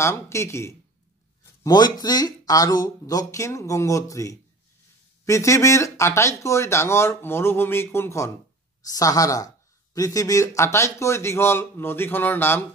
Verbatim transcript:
নাম কি কি? মৈত্ৰী আৰু দক্ষিণ গংগোত্ৰী। পৃথিৱীৰ আটাইতকৈ ডাঙৰ মৰুভূমি কোনখন? সাহাৰা। পৃথিৱীৰ আটাইতকৈ দীঘল নদীখনৰ নাম